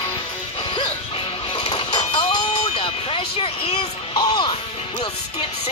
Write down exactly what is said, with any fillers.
Oh, the pressure is on. We'll skip